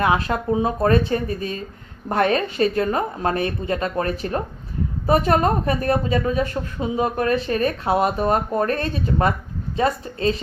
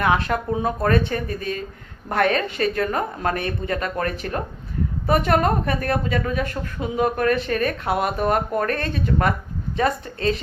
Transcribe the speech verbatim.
আশা পূর্ণ করেছেন দিদির ভাইয়ের, সেই জন্য মানে এই পূজাটা করেছিল। তো চলো ওখান থেকে পূজা টুজা খুব সুন্দর করে সেরে খাওয়া দাওয়া করে এই যে জাস্ট এসে